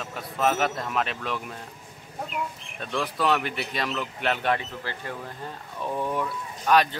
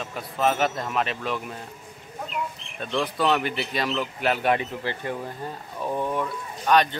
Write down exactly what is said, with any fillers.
आपका स्वागत है हमारे ब्लॉग में। तो दोस्तों अभी देखिए हम लोग फ़िलहाल गाड़ी पे बैठे हुए हैं और आज जो